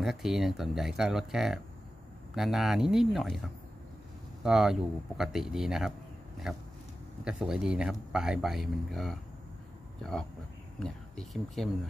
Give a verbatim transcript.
สักทีหนึ่งส่วนใหญ่ก็ลดแค่หน้าๆนิดๆหน่อยครับก็อยู่ปกติดีนะครับนะครับมันก็สวยดีนะครับปลายใบมันก็จะออกแบบเนี่ยสีเข้มๆหน่อย